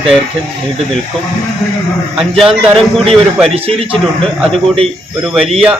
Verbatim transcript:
ദൈർഘ്യം നീണ്ടു നിൽക്കും. അഞ്ചാം തരം കൂടി ഒരു പരിശീലിച്ചിട്ടുണ്ട്. അതുകൂടി ഒരു വലിയ